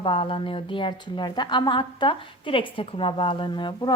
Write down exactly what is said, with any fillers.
bağlanıyor diğer türlerde ama atta direkt sekuma bağlanıyor.